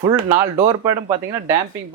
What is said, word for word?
full நாலு door பேடும் பார்த்தீங்கன்னா damping